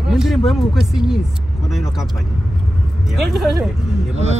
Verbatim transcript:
Indirimbo yo mu bukwe sinyizi. Bona ino company.